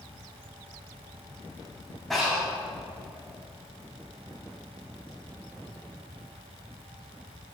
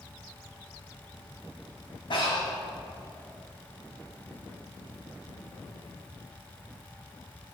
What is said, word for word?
(no speech)